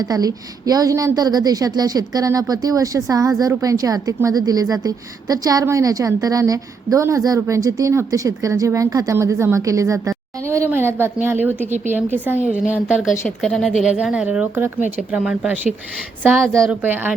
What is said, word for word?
आली। या योजनेअंतर्गत देशातल्या शेतकऱ्यांना प्रतिवर्ष सहा हजार रुपयांची आर्थिक मदत दिली जाते, तर चार महिन्याच्या अंतराने दोन हजार रुपयांचे तीन हप्ते शेतकऱ्यांच्या बँक खात्यामध्ये जमा केले जातात। जानेवारी महिन्यात बातमी आली होती की पीएम किसान योजनेअंतर्गत शेतकऱ्यांना दिल्या जाणाऱ्या रोख रकमेचे प्रमाण वार्षिक सहा हजार रुपये